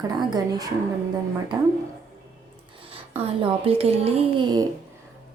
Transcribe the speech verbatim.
అక్కడ గణేశుడు ఉందన్నమాట. లోపలికి వెళ్ళి